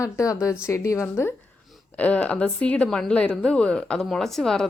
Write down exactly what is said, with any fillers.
நட்டு அந்த செடி வந்து அந்த சீடு மண்ணில் இருந்து அது முளைச்சி வர